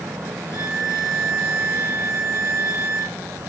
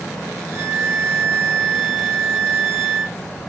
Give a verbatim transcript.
(no speech)